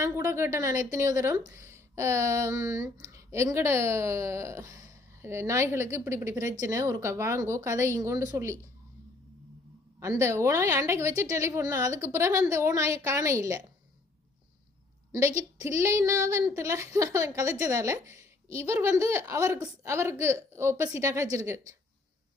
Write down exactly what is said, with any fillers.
நான் கூட கேட்டேன் நான் எத்தனையோ தரம் எங்கட நாய்களுக்கு இப்படி இப்படி பிரச்சனை ஒரு க வாங்கோ கதையுங்கோன்னு சொல்லி அந்த ஓனாய் அண்டைக்கு வச்சு டெலிஃபோன் தான். அதுக்கு பிறகு அந்த ஓனாயை காண இல்லை. இன்றைக்கு தில்லைநாதன் தில்லைநாதன் கதைச்சதால் இவர் வந்து அவருக்கு அவருக்கு ஆப்போசிட்டாக கதைச்சிருக்கு.